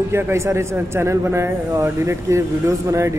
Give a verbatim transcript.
क्या कई सारे चैनल बनाए और डिलीट किए, वीडियोस बनाए।